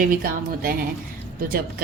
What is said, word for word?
भी काम होते हैं, तो जब